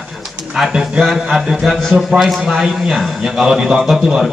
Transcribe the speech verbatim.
adegan-adegan surprise lainnya yang kalau ditonton tuh luar biasa.